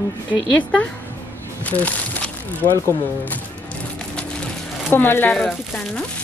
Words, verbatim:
Okay. ¿Y esta? Es igual como... Como la queda. Rosita, ¿no?